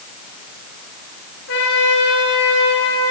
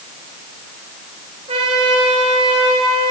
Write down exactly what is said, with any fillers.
(no speech)